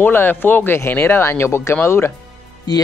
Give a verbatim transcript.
bola de fuego que genera daño por quemadura.